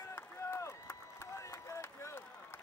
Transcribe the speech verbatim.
What are you gonna do? What are you gonna do?